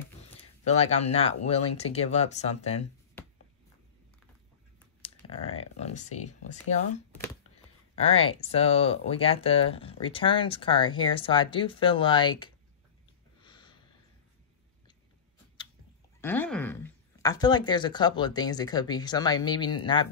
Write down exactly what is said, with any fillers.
Feel like I'm not willing to give up something. All right, let me see. What's y'all? All right, so we got the returns card here. So I do feel like, mm, I feel like there's a couple of things that could be somebody maybe not